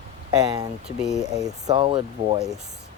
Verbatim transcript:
and to be a solid voice